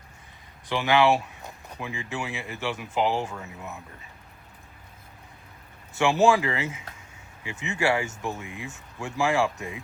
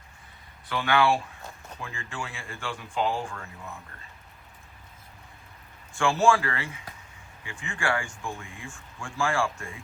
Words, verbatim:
So now when you're doing it, it doesn't fall over any longer. So I'm wondering if you guys believe with my update